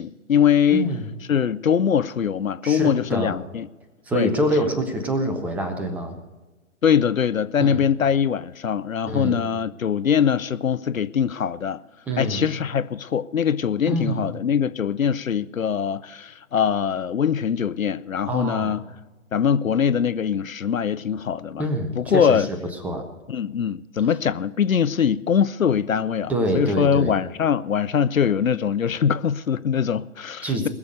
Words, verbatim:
因为嗯，是周末出游嘛，周末就是两是的，天。对，所以周六出去，周日回来，对吗？对的对的，在那边嗯待一晚上，然后嗯呢，酒店呢是公司给订好的，哎，其嗯实还不错，那个酒店挺好的，嗯，那个酒店是一个呃温泉酒店，然后呢，哦，咱们国内的那个饮食嘛也挺好的嘛，嗯，不过，确实是不错。嗯嗯，怎么讲呢？毕竟是以公司为单位啊，所对以说对对，晚上晚上就有那种就是公司的那种。聚